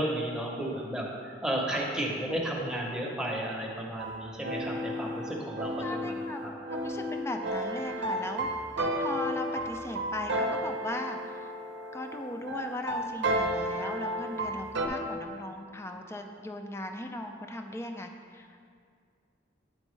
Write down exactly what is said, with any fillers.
เรื่องนี้เนาะคือเหมือนแบบเอ่อใครเก่งก็ได้ทำงานเยอะไปอะไรประมาณนี้ใช่ไหมครับในความรู้สึกของเราปัจใช่จุบันค่ะครับความรู้สึกเป็นแบบนั้นเลยค่ะแล้วพอเราปฏิเสธไปเขาก็บอกว่าก็ดูด้วยว่าเรา ซีเนียร์ แล้วแล้วเงินเดือนเราก็มากกว่าน้องๆเขาจะโยนงานให้น้องเขาทำได้ยังไง